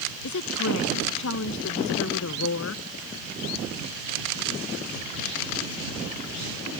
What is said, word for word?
Is it thrilling to challenge the visitor with a roar?